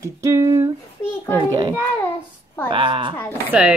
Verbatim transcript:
Do do. There we go. Ah. So